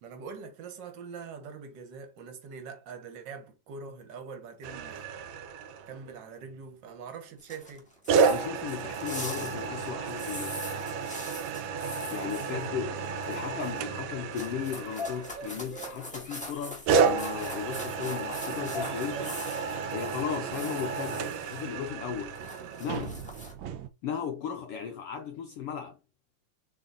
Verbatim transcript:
ما انا بقول لك في ناس طلعت تقول لا ضربة جزاء، وناس تانية لا ده لعب بالكرة الاول بعدين كمل على رجله، فما اعرفش انت شايف ايه. انا شايف ان التحكيم النهارده كان اسوء حاجه، يعني فاكر الحكم الحكم كميه غلطات، كميه حتى في كره بص الفيلم حسيتها سحبيه، هي خلاص هجمه مرتده شوف الجول الاول نهى نهى والكره يعني عدت نص الملعب.